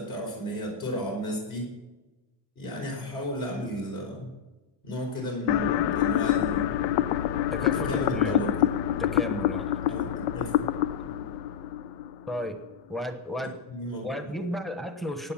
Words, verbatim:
تعرف إن هي ترعى الناس دي، يعني هاحاول أعمل نوع كده من أنواع تكافل التكامل يعني. الطوارئ. تكامل اه. أو الف طيب وهت... وهت... دي موجودة. وهتجيب بقى الاكل والشرب